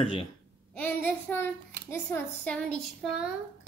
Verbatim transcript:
Energy. And this one, this one's seventy strong.